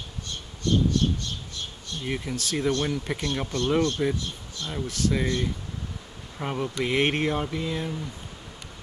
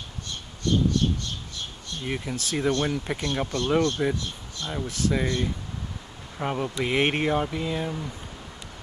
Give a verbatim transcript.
You can see the wind picking up a little bit. I would say probably eighty R P M.